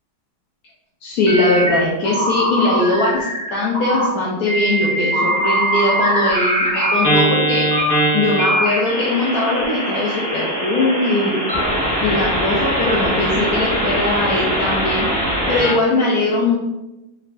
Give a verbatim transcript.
Sí, la verdad es que sí, y le ha ido bastante, bastante bien. Yo quedé sorprendida cuando él me contó porque yo me acuerdo que él montaba los estadios super cool y, y la cosa, pero no pensé que le fuera a ir tan bien. Pero igual me alegro